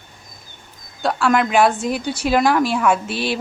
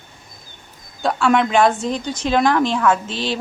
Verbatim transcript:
তো আমার ব্রাশ যেহেতু ছিল না, আমি হাত দিয়ে